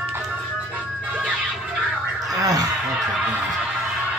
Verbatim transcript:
Ah, okay, good.